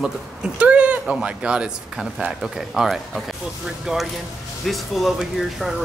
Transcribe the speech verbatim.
What the? Oh my god, it's kind of packed. Okay, alright, okay. Full Rift Guardian. This fool over here is trying to